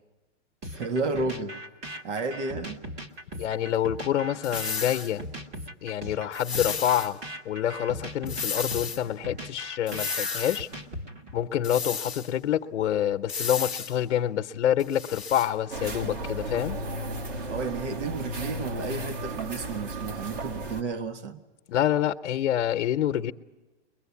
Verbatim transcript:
لا راجل، عادي يعني. يعني لو الكورة مثلا جاية، يعني را- حد رفعها والله خلاص هترمي في الأرض وأنت ملحقتش ملحقتهاش، ممكن لو تقوم حاطط رجلك وبس، لو ما تشوطهاش جامد بس لا رجلك ترفعها بس يا دوبك كده، فاهم؟ اه يعني هي ايدين ورجلين ولا اي حته في الجسم مسموحه؟ ممكن الدماغ مثلا؟ لا لا لا، هي ايدين ورجلين